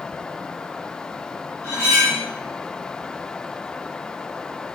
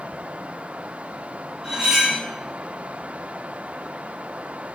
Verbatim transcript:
(no speech)